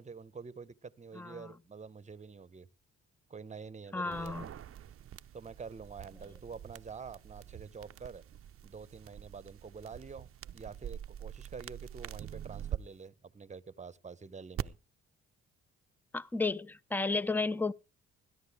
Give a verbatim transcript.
मुझे उनको भी कोई दिक्कत नहीं होगी और हाँ मतलब मुझे भी नहीं होगी। कोई नए नहीं है मेरे लिए। हाँ तो मैं कर लूँगा हैंडल। तू अपना जा, अपना अच्छे से जॉब कर। दो तीन महीने बाद उनको बुला लियो, या फिर एक कोशिश करियो कि तू वहीं पे ट्रांसफ़र ले ले अपने घर के पास पास ही दिल्ली में ही। हाँ, देख, पहले तो मैं इनको